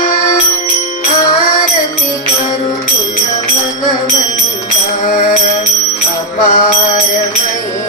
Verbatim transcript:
आरती करू तुझ्या भगवंता, अपार